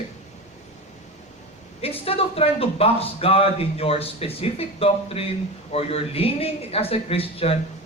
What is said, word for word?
Instead of trying to box God in your specific doctrine or your leaning as a Christian,